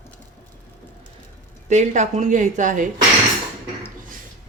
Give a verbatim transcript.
तेल टाकून घ्यायचं आहे.